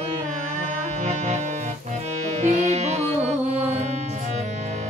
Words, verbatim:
Be born